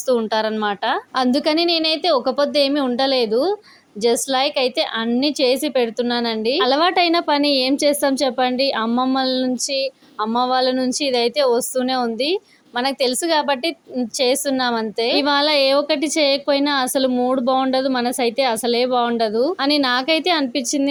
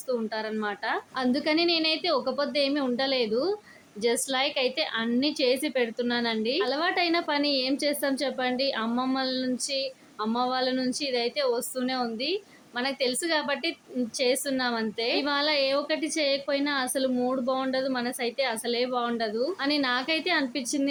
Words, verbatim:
చేస్తూ ఉంటారనమాట. అందుకని నేనైతే ఒక పొద్దు ఏమీ ఉండలేదు, జస్ట్ లైక్ అయితే అన్నీ చేసి పెడుతున్నానండి. అలవాటైన పని ఏం చేస్తాం చెప్పండి, అమ్మమ్మల నుంచి అమ్మ వాళ్ళ నుంచి ఇదైతే వస్తూనే ఉంది, మనకు తెలుసు కాబట్టి చేస్తున్నాం అంతే. ఇవాళ ఏ ఒకటి చేయకపోయినా అసలు మూడ్ బాగుండదు, మనసైతే అసలే బాగుండదు అని నాకైతే అనిపించింది.